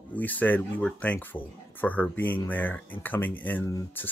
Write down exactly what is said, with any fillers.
we said we were thankful for her being there and coming in to